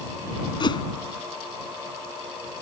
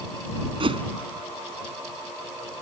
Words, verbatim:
(no speech)